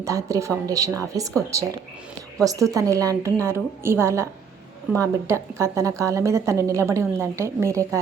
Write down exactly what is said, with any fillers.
ధాత్రి foundation ఆఫీస్కి వచ్చారు. వస్తూ తను ఇలా అంటున్నారు, ఇవాళ మా బిడ్డ తన కాళ్ళ మీద తను నిలబడి ఉందంటే మీరే